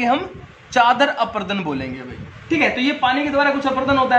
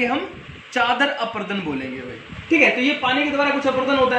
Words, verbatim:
हम चादर अपर्दन बोलेंगे भाई। ठीक है, तो ये पानी के द्वारा कुछ अपर्दन होता है।